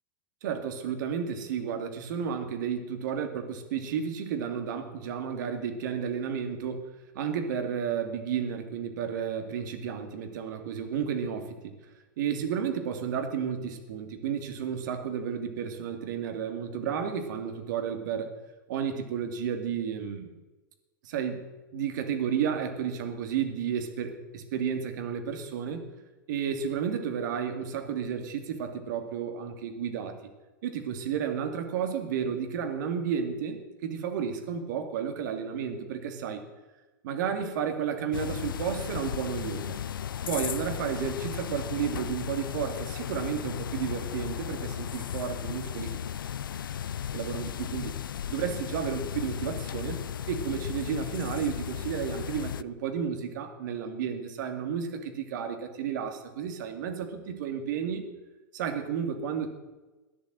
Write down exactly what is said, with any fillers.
Certo, assolutamente sì. Guarda, ci sono anche dei tutorial proprio specifici che danno da già magari dei piani di allenamento anche per eh, beginner, quindi per eh, principianti, mettiamola così, o comunque neofiti. E sicuramente possono darti molti spunti, quindi ci sono un sacco davvero di personal trainer molto bravi che fanno tutorial per ogni tipologia di, ehm, sai, di categoria, ecco, diciamo così, di esper- esperienza che hanno le persone e sicuramente troverai un sacco di esercizi fatti proprio anche guidati. Io ti consiglierei un'altra cosa, ovvero di creare un ambiente che ti favorisca un po' quello che è l'allenamento, perché sai, magari fare quella camminata sul posto era un po' noiosa. Poi andare a fare esercizio a corpo libero di un po' di forza sicuramente è un po' più divertente perché senti il corpo, i muscoli che lavorano di più, quindi dovresti già avere un po' più di motivazione e come ciliegina finale io ti consiglierei anche di mettere un po' di musica nell'ambiente, sai, una musica che ti carica, ti rilassa, così sai, in mezzo a tutti i tuoi impegni, sai che comunque quando